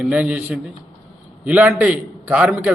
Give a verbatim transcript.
నిర్ణయం చేసింది. ఇలాంటి కార్మిక